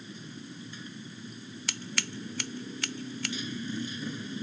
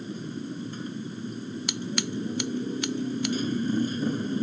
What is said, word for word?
(no speech)